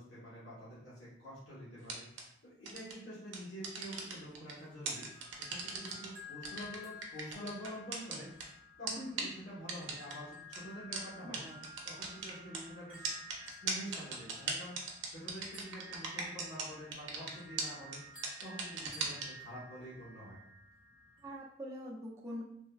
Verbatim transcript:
হতে পারে বা তাদের কাছে কষ্ট দিতে পারে। তো এটা কিন্তু আসলে নিজেকেও লক্ষ্য রাখা জরুরি। কৌশল কৌশল অবলম্বন করে তখন বিষয়টা ভালো হবে। আবার ছোটদের ব্যাপারটা হয় তখন কিন্তু আসলে বিষয়টা বেশ স্মুথলি হবে। কারণ ছোটদেরকে যদি একটা মুখের উপর না বলে বা কষ্ট দিয়ে না বলে তখন কিন্তু বিষয়টা খারাপ বলেই গণ্য হয়। খারাপ বলে অল্প কোন